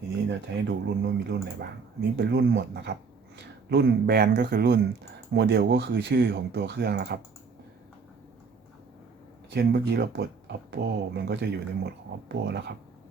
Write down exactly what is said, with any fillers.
ทีนี้เราจะให้ดูรุ่นนู้นมีรุ่นไหนบ้างนี้เป็นรุ่นหมดนะครับรุ่นแบรนด์ก็คือรุ่นโมเดลก็คือชื่อของตัวเครื่องนะครับเช่นเมื่อกี้เราปลด Oppo มันก็จะอยู่ในโหมดของ Oppo นะครับ